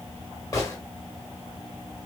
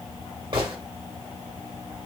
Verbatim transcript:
(no speech)